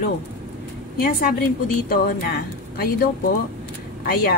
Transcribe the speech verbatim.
Low. Sinasabi rin po dito na kayo daw po ay uh,